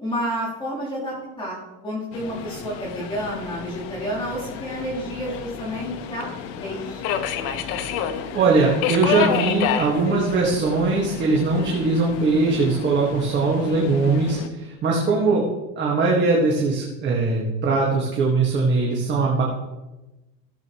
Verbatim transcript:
Uma forma de adaptar, quando tem uma pessoa que é vegana, vegetariana ou se tem alergia justamente a peixe. Próxima estação. Olha, eu Escola já vi Militar. algumas versões que eles não utilizam peixe, eles colocam só os legumes, mas como a maioria desses eh, pratos que eu mencionei, eles são a